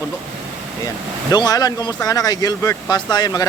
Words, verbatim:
Dong Alan, kumusta ka na kay Gilbert? Pasta yan, maganda.